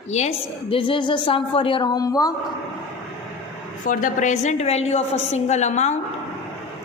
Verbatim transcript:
Yes, this is a sum for your homework. For the present value of a single amount,